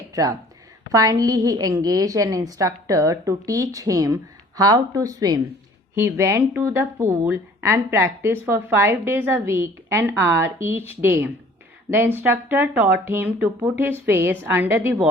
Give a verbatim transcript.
et cetera. Finally, he engaged an instructor to teach him how to swim. He went to the pool and practiced for five days a week, an hour each day. The instructor taught him to put his face under the water